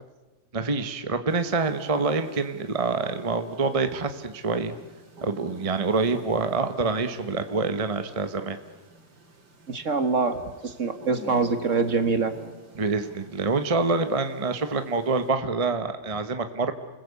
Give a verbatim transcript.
مفيش، ربنا يسهل ان شاء الله. يمكن الموضوع ده يتحسن شويه يعني قريب، واقدر اعيشه بالاجواء اللي انا عشتها زمان ان شاء الله. تصنع يصنعوا ذكريات جميله باذن الله. وان شاء الله نبقى نشوف لك موضوع البحر ده، نعزمك مره